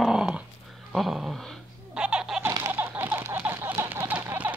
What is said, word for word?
Oh, oh.